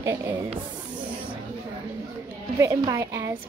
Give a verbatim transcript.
It is written by Az